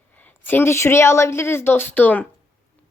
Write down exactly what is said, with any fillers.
Seni de şuraya alabiliriz dostum.